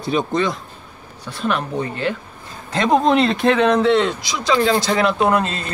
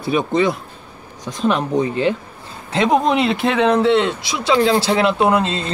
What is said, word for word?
드렸고요. 선 안 보이게 대부분이 이렇게 해야 되는데 출장 장착이나 또는 이